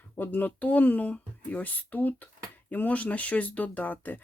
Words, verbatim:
однотонну, і ось тут, і можна щось додати.